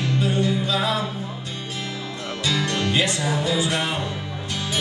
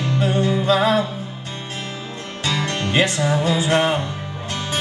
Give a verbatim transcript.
move on. Guess I was wrong.